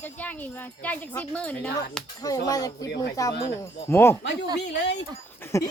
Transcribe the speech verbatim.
จะจ้างอีกว่าจ้างจากสิบหมื่นเนาะให้มาจากสิบหมื่นสามหมื่นโมมาอยู่พี่เลย